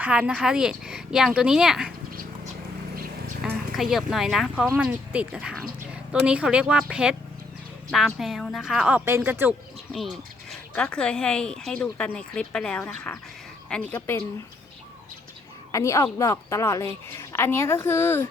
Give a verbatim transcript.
พันนะคะอย่างตัวนี้เนี่ยขยับหน่อยนะเพราะมันติดกระถางตัวนี้เขาเรียกว่าเพชรตาแมวนะคะออกเป็นกระจุกนี่ก็เคยให้ให้ดูกันในคลิปไปแล้วนะคะอันนี้ก็เป็นอันนี้ออกดอกตลอดเลยอันนี้ก็คือ